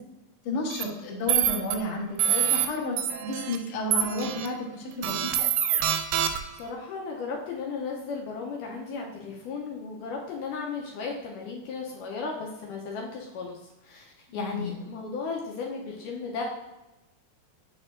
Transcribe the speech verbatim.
تنشط الدورة الدموية عندك أو تحرك جسمك أو العضلات بتاعتك بشكل بسيط. صراحة أنا جربت إن أنا أنزل برامج عندي على التليفون، وجربت إن أنا أعمل شوية تمارين كده صغيرة، بس ما التزمتش خالص. يعني موضوع التزامي بالجيم ده